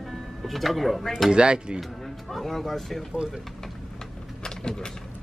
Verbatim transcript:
What you talking about? Exactly. I don't gotta see the post it.